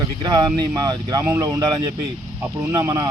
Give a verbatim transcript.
విగ్రహాన్ని మా గ్రామంలో ఉండాలని చెప్పి అప్పుడున్న మన